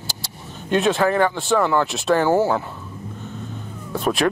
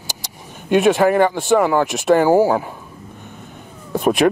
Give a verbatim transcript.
You're just hanging out in the sun, aren't you? Staying warm. That's what you're